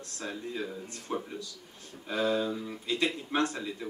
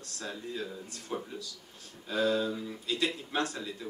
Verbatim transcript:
salé euh, dix fois plus. Euh, et techniquement, ça l'était